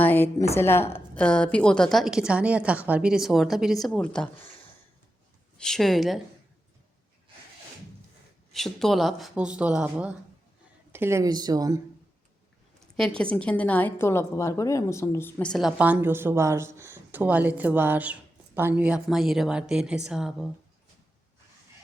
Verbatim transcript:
ait. Mesela bir odada iki tane yatak var. Birisi orada, birisi burada. Şöyle. Şu dolap, buzdolabı, televizyon. Herkesin kendine ait dolabı var. Görüyor musunuz? Mesela banyosu var, tuvaleti var, banyo yapma yeri var, den hesabı.